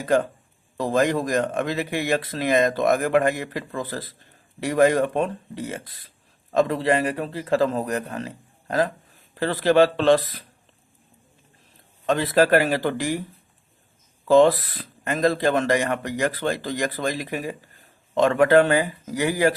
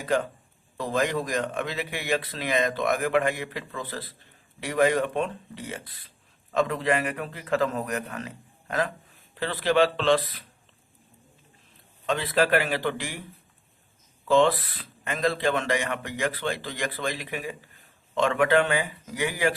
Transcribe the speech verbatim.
का तो y हो गया। अभी देखिए x नहीं आया तो आगे बढ़ाइए फिर process D Y upon D x. अब रुक जाएंगे क्योंकि ख़त्म हो गया कहानी, है ना। फिर उसके बाद प्लस, अब इसका करेंगे तो डी कॉस एंगल क्या बन रहा है यहाँ पे एक्स वाई, तो एक्स वाई लिखेंगे और बटा में यही एक्स